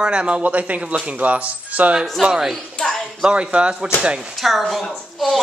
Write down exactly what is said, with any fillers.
Laura and Emma what they think of Looking Glass. So, so Laurie, Laurie first, what do you think? Terrible.